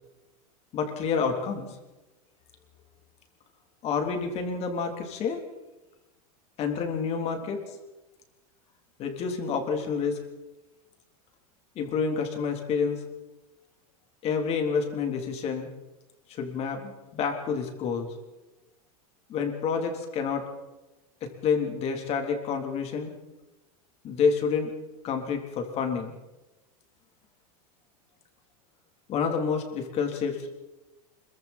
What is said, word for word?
but clear outcomes. Are we defending the market share, entering new markets, reducing operational risk, improving customer experience? Every investment decision should map back to these goals. When projects cannot explain their strategic contribution, they shouldn't compete for funding. One of the most difficult shifts